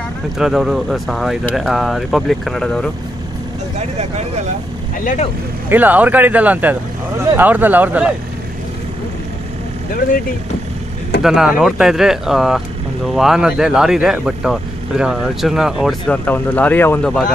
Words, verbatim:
ಮಿತ್ರದವರು ಸಹ ಇದ್ದಾರೆ, ರಿಪಬ್ಲಿಕ್ ಕನ್ನಡದವರು. ಇಲ್ಲ ಅವ್ರ ಗಾಡಿದಲ್ಲ ಅಂತ, ಅದು ಅವ್ರದ್ದಲ್ಲ ಅವ್ರದ್ದಲ್ಲ. ಇದನ್ನು ನೋಡ್ತಾ ಇದ್ರೆ ಒಂದು ವಾಹನದ್ದೇ ಲಾರಿ ಇದೆ, ಬಟ್ ಅದರ ಅರ್ಜುನ ಓಡಿಸಿದಂಥ ಒಂದು ಲಾರಿಯ ಒಂದು ಭಾಗ